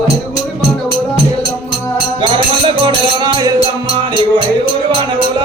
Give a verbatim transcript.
ఐదుగురి మానవుల ఎల్లమ్మ గరమల్ల కోటలోన ఎల్లమ్మ నీకు ఐదుగురు మానవుల